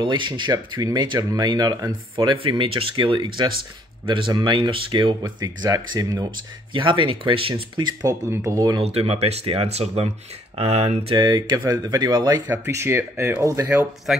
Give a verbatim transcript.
relationship between major and minor, and for every major scale that exists, there is a minor scale with the exact same notes. If you have any questions, please pop them below and I'll do my best to answer them. And uh, give a, the video a like. I appreciate uh, all the help. Thank